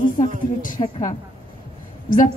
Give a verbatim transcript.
Jezusa, który czeka.